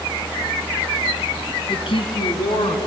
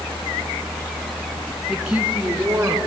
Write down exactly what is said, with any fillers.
to keep you warm.